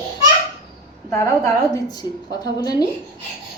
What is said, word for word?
দাঁড়াও দাঁড়াও দিচ্ছি, কথা বলে নি।